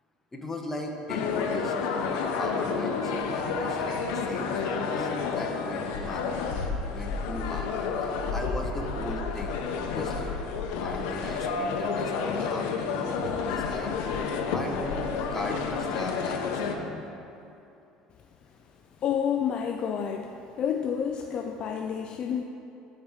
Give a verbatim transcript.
It was like teleportation, power and celebration at the same time. That went hard, went too hard. I watched the whole thing, obviously, and then I spent the rest of the afternoon with this guy. I know, cartoon slap like shit. Oh my god, you know, those compilation